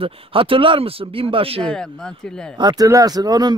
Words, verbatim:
Hatırlar mısın binbaşı? Hatırlarım, hatırlarım. Hatırlarsın onun